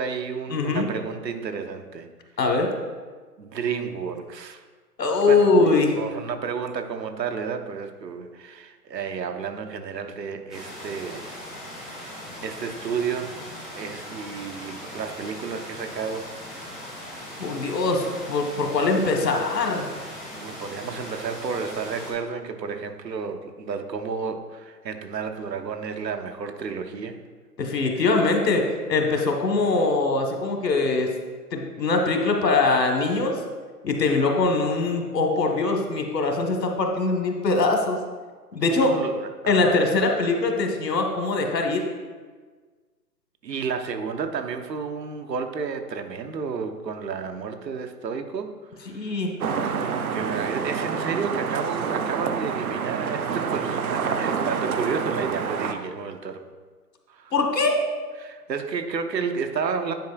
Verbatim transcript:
Hay un, uh-huh. una pregunta interesante. A ver. DreamWorks. Uy. Bueno, una pregunta como tal, ¿verdad? Pero es que, eh, hablando en general de este, este estudio es, y las películas que he sacado. Por Dios, ¿por, por cuál empezar? Podríamos empezar por estar de acuerdo en que, por ejemplo, la, cómo entrenar a tu dragón es la mejor trilogía. Definitivamente, empezó como así como que una película para niños y terminó con un, oh por Dios, mi corazón se está partiendo en mil pedazos. De hecho, en la tercera película te enseñó a cómo dejar ir. Y la segunda también fue un golpe tremendo con la muerte de Stoico. Sí. Que, ¿es en serio que acabo, acabo de eliminar a este personaje? Es tanto curioso, me llamo de Guillermo del Toro. ¿Por qué? Es que creo que él estaba hablando